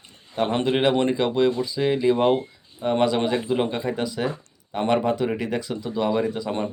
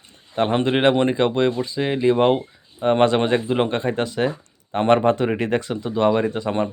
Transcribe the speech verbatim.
তো আলহামদুলিল্লাহ মনিকাও বয়ে পড়ছে, লিবাও মাঝে মাঝে এক দু লঙ্কা খাইতেছে। আমার ভাতও রেডি, দেখছেন তো দোয়া বাড়িতেছে আমার